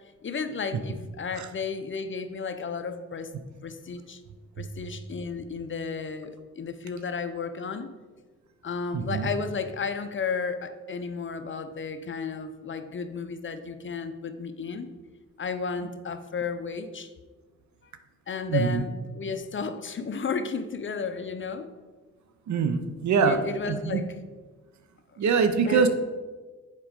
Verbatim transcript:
Even like if uh, they they gave me like a lot of pres- prestige prestige in in the in the field that I work on. Um, like I was like, I don't care uh, anymore about the kind of like good movies that you can put me in. I want a fair wage, and then Mm-hmm. we stopped working together. You know, Mm, it, it yeah, was like, yeah. It's because,